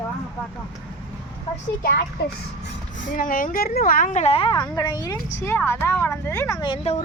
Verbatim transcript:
வாங்க பார்க்கலாம். First cactus இது நாங்கள் எங்கேருந்து வாங்கலை, அங்கே இருந்துச்சு, அதான் வளர்ந்தது. நாங்கள் எந்த ஊர்